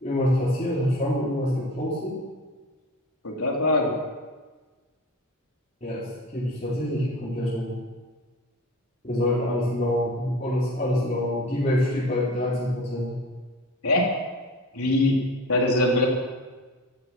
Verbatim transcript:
Irgendwas passiert? Hat Trump irgendwas gepostet? Und da fragen. Ja, es geht tatsächlich komplett hoch. Wir sollten alles low, alles, alles low. D-Wave steht bei dreizehn Prozent. Hä? Wie? Ja, das ist ja blöd.